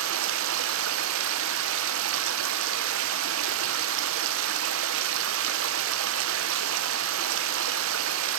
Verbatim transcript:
(no speech)